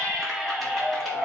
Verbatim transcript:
(no speech)